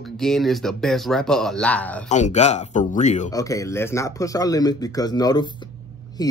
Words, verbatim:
again is the best rapper alive. On God, for real. Okay, let's not push our limits because no, the